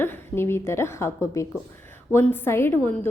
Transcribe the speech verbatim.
ನೀವು ಈ ಥರ ಹಾಕೋಬೇಕು. ಒಂದು ಸೈಡ್ ಒಂದು